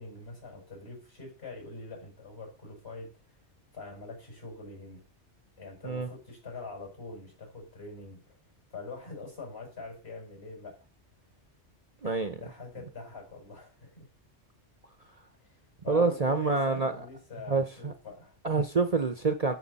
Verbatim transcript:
مثلا او تدريب في شركه يقول لي لا انت اوفر كواليفايد فمالكش شغل هنا. يعني انت مم. المفروض تشتغل على طول مش تاخد تريننج. فالواحد اصلا ما عادش عارف يعمل ايه. لا ده ايوه. حاجه تضحك والله. خلاص يا بعمل عم، كده لسه انا لسه هش... بشوف. هشوف الشركة